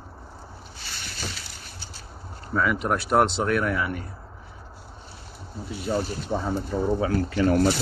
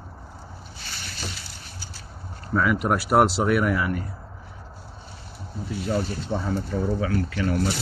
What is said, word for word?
مع ان ترى اشتال صغيرة يعني ما تتجاوز ارتفاعها متر وربع ممكن او متر